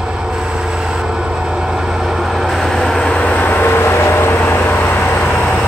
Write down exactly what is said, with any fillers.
(no speech)